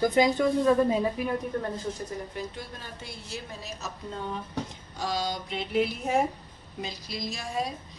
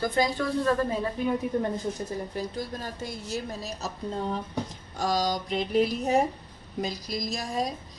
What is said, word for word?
तो French toast में ज़्यादा मेहनत भी नहीं होती, तो मैंने सोचा चलो फ्रेंच टोस्ट बनाते हैं। ये मैंने अपना ब्रेड ले ली है, मिल्क ले लिया है,